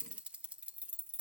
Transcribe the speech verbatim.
(no speech)